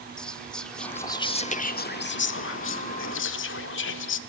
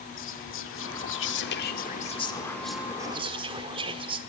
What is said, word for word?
Let's just get rid of this one. Let's just change it.